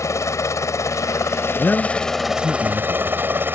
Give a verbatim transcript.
Well, mm-mm.